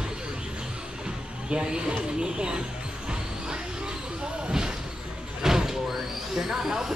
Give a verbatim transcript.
Yeah, you can. You can. Oh, Lord. They're not helping.